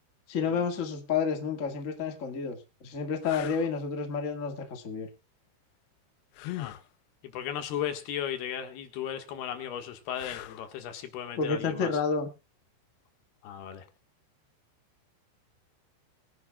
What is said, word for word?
Si no vemos a sus padres nunca, siempre están escondidos. O sea, siempre están arriba y nosotros Mario no nos deja subir. Ah. ¿Y por qué no subes, tío, y, te quedas, y tú eres como el amigo de sus padres? Entonces así puede meter Porque a está alguien más. cerrado. Ah, vale.